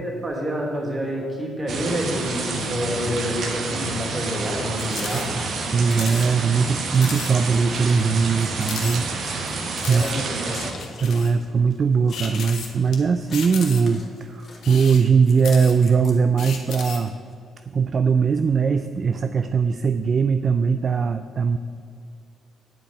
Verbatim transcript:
Fazer a, fazer a equipe aí, né? Era muito, muito top ali aquele jogo, cara. Era uma época muito boa, cara. Mas, mas é assim, né? Hoje em dia os jogos é mais pra computador mesmo, né? Essa questão de ser gamer também tá, tá